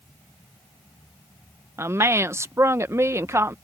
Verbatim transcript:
A man sprung at me and caught